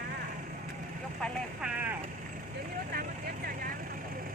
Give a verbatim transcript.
ยกไปเลยค่ะเดี๋ยวนี้รถตามมาเก็บจ่ายยา